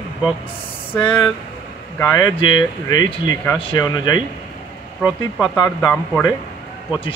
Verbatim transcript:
বক্সের গায়ে যে রেট লেখা সে অনুযায়ী প্রতি পাতার দাম পড়ে পঁচিশ